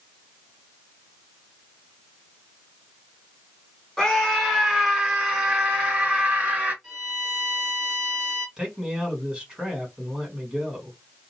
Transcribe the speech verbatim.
Take me out of this trap and let me go.